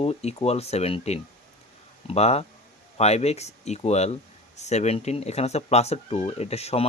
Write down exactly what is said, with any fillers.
equal seventeen বা five x equal seventeen, এখানে আছে প্লাসের টু, এটা সমান